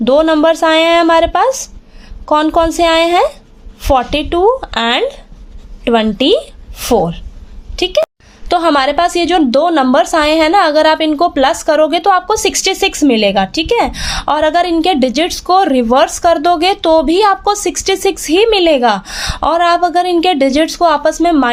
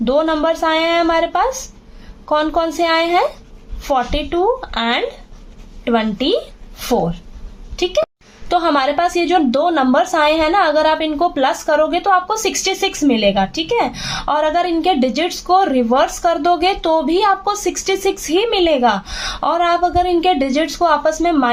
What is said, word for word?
दो नंबर्स आए हैं हमारे पास, कौन कौन से आए हैं, forty two and twenty four. ठीक है, तो हमारे पास ये जो दो नंबर्स आए हैं ना, अगर आप इनको प्लस करोगे तो आपको सिक्सटी सिक्स मिलेगा। ठीक है, और अगर इनके डिजिट्स को रिवर्स कर दोगे तो भी आपको सिक्सटी सिक्स ही मिलेगा, और आप अगर इनके डिजिट्स को आपस में